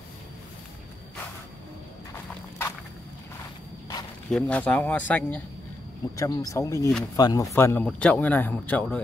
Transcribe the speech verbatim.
Kiếm lá giáo hoa xanh nhé, một trăm sáu mươi nghìn một phần, một phần là một chậu như này, một chậu đợi